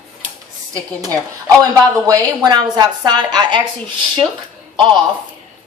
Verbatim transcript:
stick in here. Oh, and by the way, when I was outside, I actually shook off